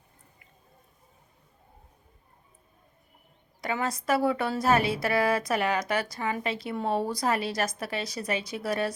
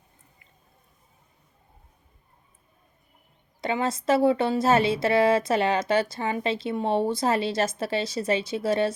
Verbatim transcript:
तर मस्त घोटून झाली. तर चला आता छानपैकी मऊ झाली, जास्त काही शिजायची गरज